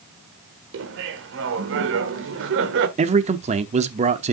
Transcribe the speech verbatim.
Every complaint was brought to